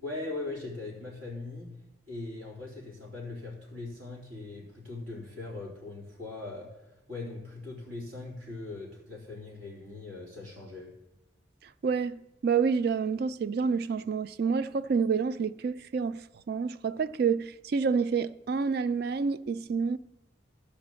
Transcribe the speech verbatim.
Ouais, ouais, ouais, j'étais avec ma famille et en vrai c'était sympa de le faire tous les cinq et plutôt que de le faire euh, pour une fois, euh, ouais, donc plutôt tous les cinq que euh, toute la famille réunie, euh, ça changeait. Ouais, bah oui, je dirais en même temps, c'est bien le changement aussi. Moi, je crois que le Nouvel An, je l'ai que fait en France. Je crois pas que... Si, j'en ai fait un en Allemagne et sinon...